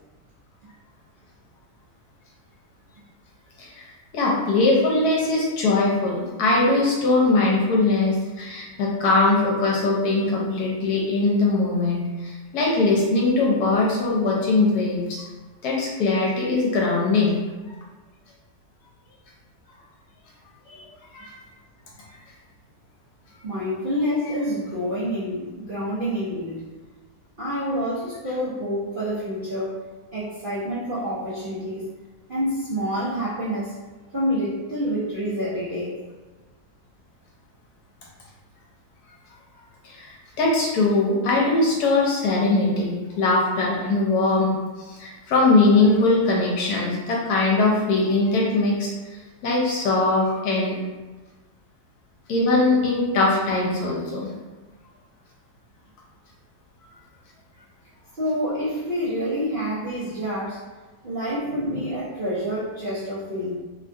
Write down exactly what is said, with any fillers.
Yeah, playfulness is joyful. I do store mindfulness, the calm focus of being completely in the moment, like listening to birds or watching waves. That's clarity is grounding. Mindfulness is growing in grounding indeed. I would also store hope for the future, excitement for opportunities, and small happiness from little victories every day. That's true. I do store serenity, laughter, and warmth from meaningful connections, the kind of feeling that makes life soft and even in tough times also. So, if we really had these jars, life would be a treasure chest of feeling.